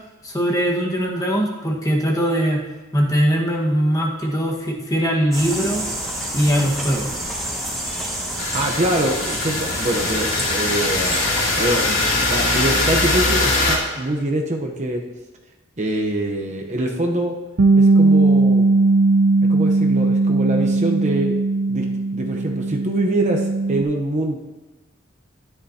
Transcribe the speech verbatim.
sobre Dungeons and Dragons porque trato de mantenerme más que todo fiel al libro y a los juegos. Ah, claro. Bueno, pero, eh, bueno, está muy bien hecho porque eh, en el fondo es como, es como decirlo, es como la visión de, de, de, por ejemplo, si tú vivieras en un mundo